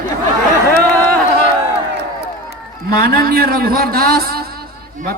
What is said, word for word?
माननीय रघुवर दास